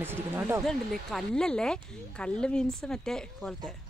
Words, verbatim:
വെച്ചിരിക്കുന്നു കേട്ടോ. ഇതുണ്ടല്ലേ കല്ലല്ലേ, കല്ല് മീൻസ് മറ്റേ പോലത്തെ